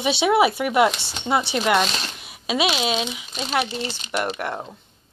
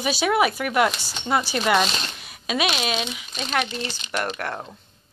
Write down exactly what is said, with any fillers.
fish. They were like three bucks. Not too bad. And then they had these BOGO.